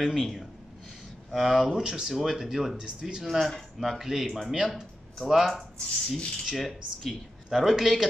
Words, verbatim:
алюминию. Лучше всего это делать действительно на клей момент классический. Второй клей,